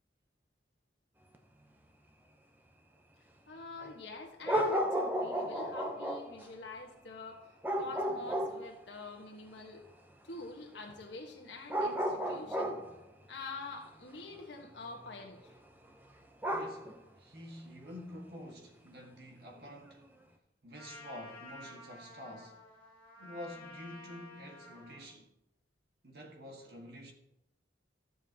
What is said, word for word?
Uh, yes, and it's incredible how he visualized the cosmos with the minimal tool, observation, and institution uh, made him a pioneer. Yes, he even proposed that the apparent westward motions of stars was due to Earth's rotation. That was revolution.